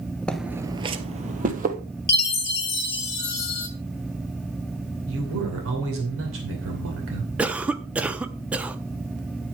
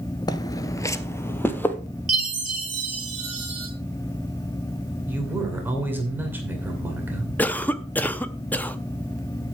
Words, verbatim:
You were always much bigger, Monica.